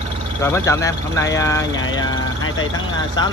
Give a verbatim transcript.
Rồi mến chào anh em, hôm nay ngày hai mươi tư tháng sáu